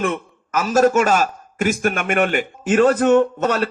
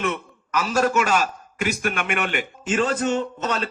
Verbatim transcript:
అందరూ కూడా క్రీస్తుని నమ్మినోళ్ళే. ఈ రోజు వాళ్ళు